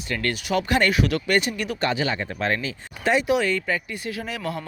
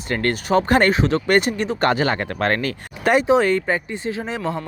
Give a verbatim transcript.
West Indies সবখানেই সুযোগ পেয়েছেন কিন্তু কাজে লাগাতে পারেননি। তাই তো এই প্র্যাকটিস সেশনে মোহাম্মদ